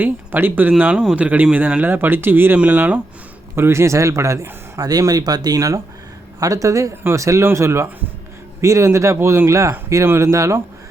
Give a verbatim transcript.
படிப்பு இருந்தாலும் ஒருத்தர் கடிமை தான். நல்லதாக படித்து வீரம் இல்லைனாலும் ஒரு விஷயம் செயல்படாது. அதே மாதிரி பார்த்தீங்கன்னாலும் அடுத்தது நம்ம செல்வம் சொல்லுவான். வீரம் இருந்துட்டால் போதுங்களா, வீரம் இருந்தாலும்